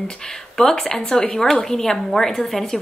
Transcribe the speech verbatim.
books. And so if you are looking to get more into the fantasy